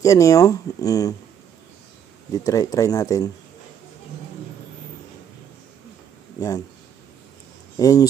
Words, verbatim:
Yan eh oh. Mm. Di try, try natin. Yan. Ayan yung